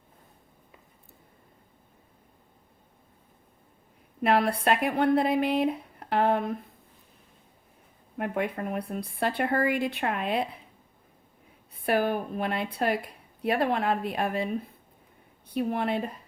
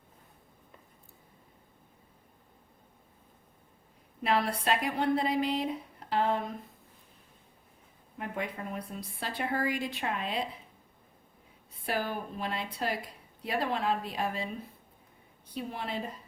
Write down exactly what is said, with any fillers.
Now on the second one that I made, um, my boyfriend was in such a hurry to try it. So when I took the other one out of the oven, he wanted